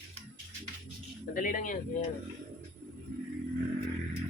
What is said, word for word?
Madali lang yan. Ayan.